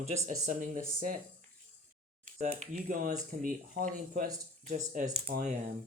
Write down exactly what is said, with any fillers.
just assembling this set so that you guys can be highly impressed just as I am.